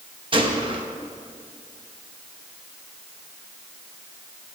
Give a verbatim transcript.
(no speech)